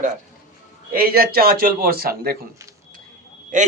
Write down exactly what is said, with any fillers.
এই যাচ্ছে আঁচল পোরশন, দেখুন এই